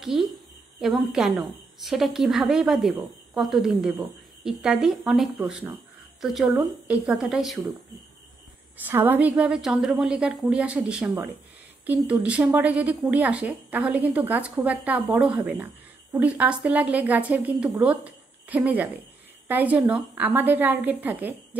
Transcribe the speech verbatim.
কি এবং কেন, সেটা কিভাবেই বা দেব, কতদিন দেব ইত্যাদি অনেক প্রশ্ন। তো চলুন এই কথাটাই শুরু করি। স্বাভাবিকভাবে চন্দ্রমল্লিকার কুঁড়ি আসে ডিসেম্বরে, কিন্তু ডিসেম্বরে যদি কুঁড়ি আসে তাহলে কিন্তু গাছ খুব একটা বড় হবে না। কুঁড়ি আসতে লাগলে গাছের কিন্তু গ্রোথ থেমে যাবে। তাই জন্য আমাদের টার্গেট থাকে যে